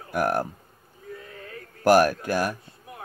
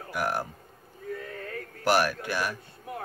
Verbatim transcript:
Um, but, uh,